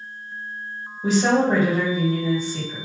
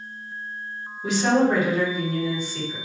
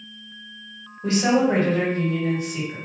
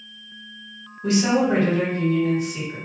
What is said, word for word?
We celebrated our union in secret.